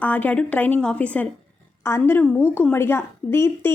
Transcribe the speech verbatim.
ఆగాడు training officer. అందరూ మూకుమ్మడిగా దీప్తి